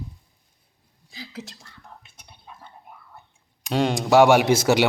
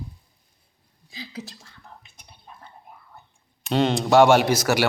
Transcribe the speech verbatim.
त्याचे बाबा ऑफिसकडे मला नाही आवडलं. बाबा ऑफिस करल्या